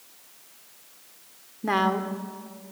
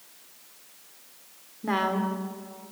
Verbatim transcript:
Now,